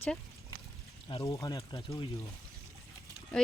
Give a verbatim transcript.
আচ্ছা আর ওখানে একটা আছে ওই যে